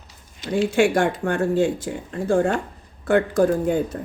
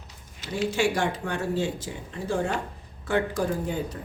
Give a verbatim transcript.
आणि इथे गाठ मारून घ्यायची आणि दोरा कट करून घ्यायचा.